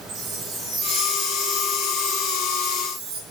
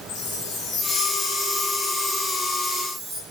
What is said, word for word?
(no speech)